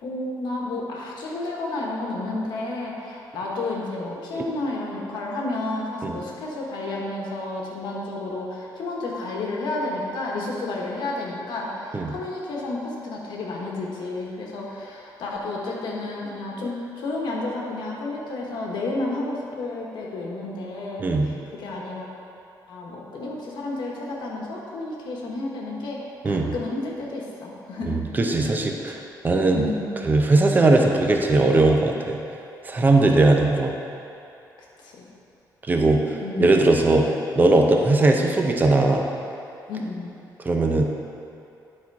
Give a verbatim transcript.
어 나 뭐 아주 힘들거나 이런 건 없는데 나도 인제 뭐 트레이너 이런 역할을 하면 사실 뭐 스케줄 관리하면서 전반적으로 팀원들 관리를 해야 되니까 리소스 관리를 해야 되니까 네네. 커뮤니케이션 코스트가 되게 많이 들지. 그래서 나도 어쩔 때는 그냥 좀 조용히 앉아서 그냥 컴퓨터에서 내 일만 하고 싶을 때도 있는데 네. 그게 아니라 뭐 끊임없이 사람들을 찾아가면서 커뮤니케이션 해야 되는 게 네. 가끔은 힘들 때도 있어. 음 그렇지. 사실 나는 그 회사 생활에서 그게 제일 어려운 것 같아. 사람들 대하는 거. 그치. 그리고 예를 음. 들어서 너는 어떤 회사에 소속이잖아. 음. 그러면은